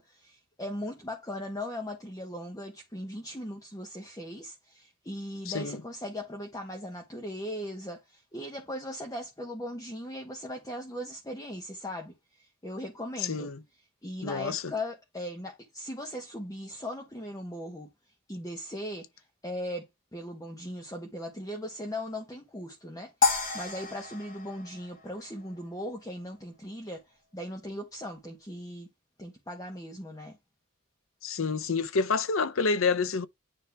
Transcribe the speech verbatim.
É muito bacana, não é uma trilha longa, tipo, em vinte minutos você fez. E daí você Sim. consegue aproveitar mais a natureza. E depois você desce pelo bondinho e aí você vai ter as duas experiências, sabe? Eu recomendo. Sim. E na Nossa. época, é, na, se você subir só no primeiro morro e descer é, pelo bondinho, sobe pela trilha, você não, não tem custo, né? Mas aí pra subir do bondinho para o segundo morro, que aí não tem trilha, daí não tem opção, tem que, tem que pagar mesmo, né? Sim, sim. Eu fiquei fascinado pela ideia desse